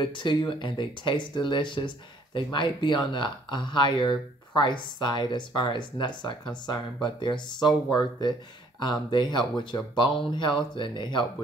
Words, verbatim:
to you and they taste delicious. They might be on a, a higher price side as far as nuts are concerned, but they're so worth it. Um, they help with your bone health and they help with